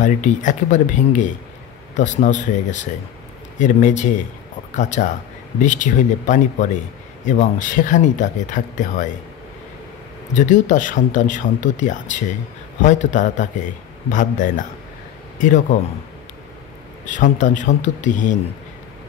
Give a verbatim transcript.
বাড়িটি একেবারে ভেঙে তছনছ হয়ে গেছে। এর মেঝে কাঁচা, বৃষ্টি হইলে পানি পড়ে এবং সেখানেই তাকে থাকতে হয়। যদিও তার সন্তান সন্ততি আছে, হয়তো তারা তাকে ভাত দেয় না। এরকম সন্তান সন্ততিহীন